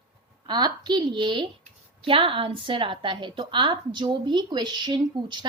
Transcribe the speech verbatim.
आपके लिए क्या आंसर आता है। तो आप जो भी क्वेश्चन पूछना